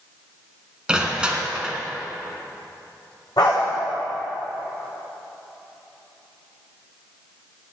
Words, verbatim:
(no speech)